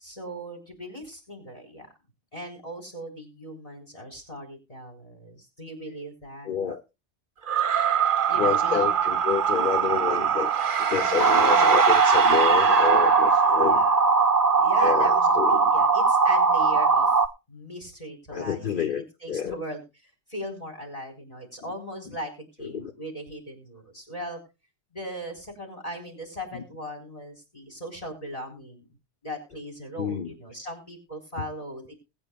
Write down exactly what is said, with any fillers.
So the beliefs linger, yeah. And also the humans are storytellers. Do you believe that? Yeah, You one don't story believe? can go to another one, but because of the started somewhere, or if when Yeah, uh, story definitely. Yeah, it's add layer of mystery to added life. It, layer. it makes Yeah, the world feel more alive. You know, it's almost like a game with a hidden rules. Well, the second, one- I mean, the seventh one was the social belonging that plays a role. mm, You know, some people follow the